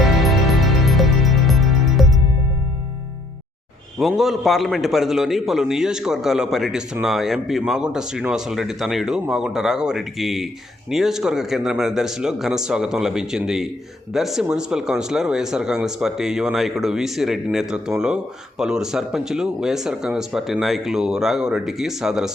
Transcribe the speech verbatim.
Ongole parliament పరిధిలోని పలు నియోజకవర్గాల్లో పర్యటిస్తున్న ఎంపీ మాగుంట శ్రీనివాసులరెడ్డి తనయుడు మాగుంట రాఘవరెడ్డికి నియోజకవర్గ కేంద్రమైన దర్శిలో ఘన స్వాగతం లభించింది. Darsi municipal councillor, YSR Congress party యువ నాయకుడు వీసీ రెడ్డి నేతృత్వంలో పలువురు సర్పంచులు, వైఎస్ఆర్ కాంగ్రెస్ పార్టీ నాయకులు రాఘవరెడ్డికి సాదర